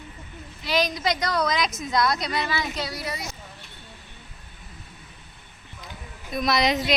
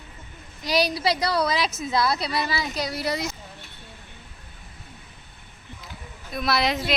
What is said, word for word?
ఏంది పెద్ద over action cameraman video తీసు